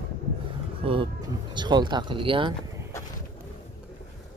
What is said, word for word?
Xo'p, chihol taqilgan.